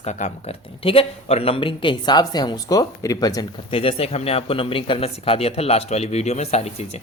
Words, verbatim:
का काम करते हैं, ठीक है। और नंबरिंग के हिसाब से हम उसको रिप्रेजेंट करते हैं। जैसे कि हमने आपको नंबरिंग करना सिखा दिया था लास्ट वाली वीडियो में सारी चीज़ें।